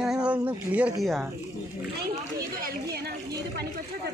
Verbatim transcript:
Clear किया। नहीं, ये तो एलगी है ना, ये तो पानी को अच्छा